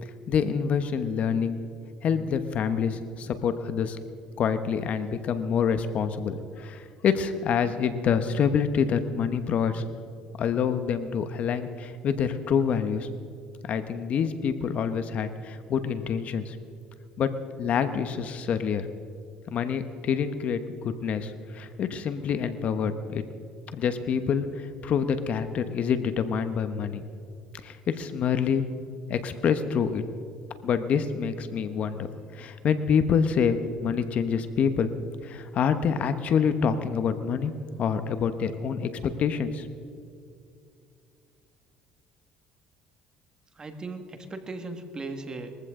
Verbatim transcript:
They invest in learning, help their families, support others quietly, and become more responsible. It's as if the stability that money provides allow them to align with their true values. I think these people always had good intentions, but lacked resources earlier. Money didn't create goodness; it simply empowered it. Just people prove that character isn't determined by money. It's merely expressed through it. But this makes me wonder when people say money changes people, are they actually talking about money or about their own expectations? I think expectations plays a